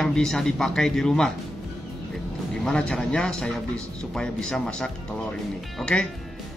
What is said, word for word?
yang bisa dipakai di rumah. Itu gimana caranya saya bis, supaya bisa masak telur ini. Oke,